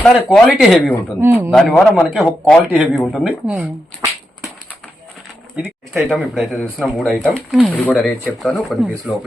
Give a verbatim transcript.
కానీ quality heavy ఉంటుంది. దాని ద్వారా మనకి ఒక క్వాలిటీ హెవీ ఉంటుంది. ఇది నెక్స్ట్ ఐటమ్ ఇప్పుడైతే చూసిన మూడు ఐటమ్, ఇది కూడా రేట్ చెప్తాను కొన్ని పీసులు.